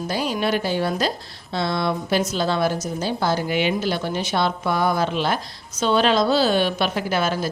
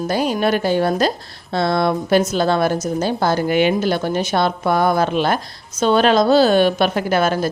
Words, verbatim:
இன்னொரு கை வந்து பென்சிலில் தான் வரைஞ்சிருந்தேன். பாருங்கள் எண்டில் கொஞ்சம் ஷார்ப்பாக வரல. ஸோ ஓரளவு பர்ஃபெக்டாக வரைஞ்சி